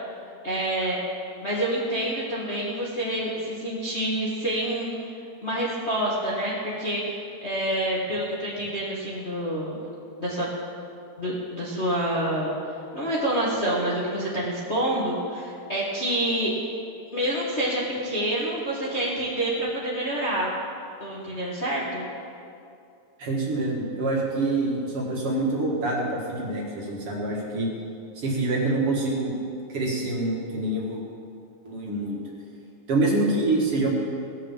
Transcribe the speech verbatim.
Eh, mas eu entendo também você se sentir sem uma resposta, né, porque, eh, pelo que eu tô entendendo, assim, do da sua do da sua não reclamação, mas do que você tá me expondo, é que mesmo que seja pequeno, você quer entender pra poder melhorar. Tô entendendo certo? É isso mesmo. Eu acho que sou uma pessoa muito voltada para feedbacks, assim, sabe? Eu acho que sem feedback eu não consigo crescer muito, nem evoluir muito. Então, mesmo que seja